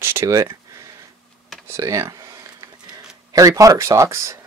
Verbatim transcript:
to it. So yeah. Harry Potter socks.